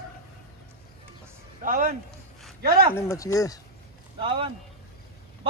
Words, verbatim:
बावन ग्यारह बच गए बावन